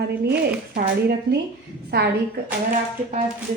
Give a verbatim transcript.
हमारे लिए एक साड़ी रख ली। साड़ी अगर आपके पास